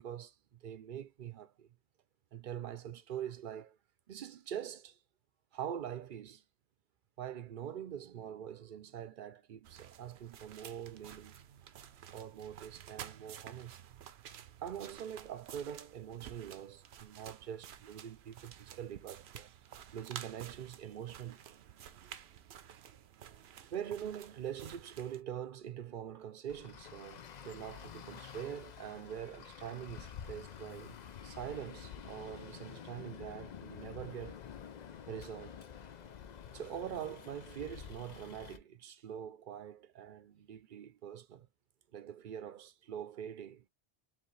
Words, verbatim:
because they make me happy and tell myself stories like, this is just how life is, while ignoring the small voices inside that keeps asking for more meaning or more risk and more honest. I'm also like afraid of emotional loss, not just losing people physically, but losing connections emotionally. Where you know like relationship slowly turns into formal conversations, uh, where laughter becomes rare and where understanding is replaced by silence or misunderstanding that never get resolved. So overall, my fear is not dramatic. It's slow, quiet, and deeply personal, like the fear of slow fading